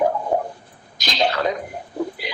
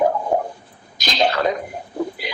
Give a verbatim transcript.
ठीक आहे.